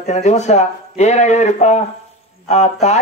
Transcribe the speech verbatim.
ದಿವಸ ಏನಾಗಿದ್ರಿಪ್ಪ ಆ ತಾಯಿ